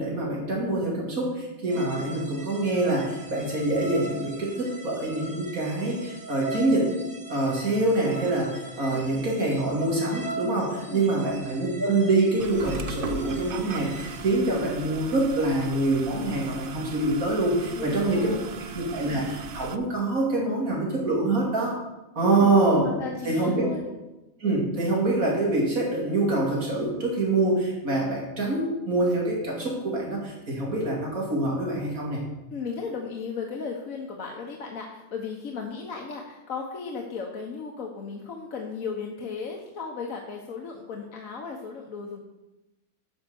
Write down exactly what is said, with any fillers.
Để mà bạn tránh mua theo cảm xúc, khi mà hồi nãy mình cũng có nghe là bạn sẽ dễ dàng bị kích thích bởi những cái, ờ, chiến dịch, ờ, sale nè, hay là, ờ, những cái ngày hội mua sắm, đúng hông? Nhưng mà bạn phải nên đi cái nhu cầu thực sự của cái món hàng, khiến cho bạn mua rất là nhiều món hàng mà bạn không sử dụng tới luôn. Và trong những cái như vậy là hổng có cái món nào nó chất lượng hết đó. Ờ, Hoàn toàn thì chính hông xác biết luôn. ừm, thì hông biết là cái việc xác định nhu cầu thực sự trước khi mua và bạn tránh mua theo cái cảm xúc của bạn á, thì hông biết là nó có phù hợp với bạn hay không nè? Ừm, mình rất là đồng ý với cái lời khuyên của bạn luôn đấy bạn ạ. Bởi vì khi mà nghĩ lại nha, có khi là, kiểu, cái nhu cầu của mình không cần nhiều đến thế so với cả cái số lượng quần áo hay là số lượng đồ dùng